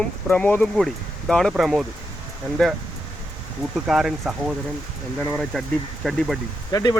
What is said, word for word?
പ്രമോദും കൂടി. ഇതാണ് പ്രമോദ്, എൻ്റെ കൂട്ടുകാരൻ, സഹോദരൻ, എന്താണ് പറയുക, ചഡ്ഡി ചഡ്ഡിപ്പടി ചഡ്ഡിപ്പടി